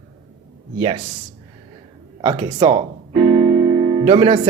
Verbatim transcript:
Yes. Okay, so dominant